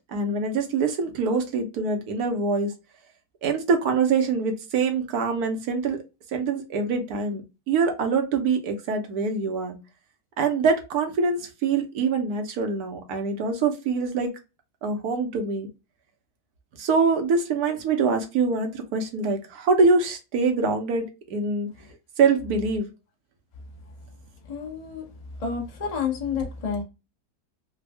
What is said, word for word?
And when I just listen closely to that inner voice, ends the conversation with same calm and sentence, sentence every time. You're allowed to be exact where you are. And that confidence feel even natural now, and it also feels like a home to me. So this reminds me to ask you another question, like how do you stay grounded in self-belief? Mm, uh, before answering that question,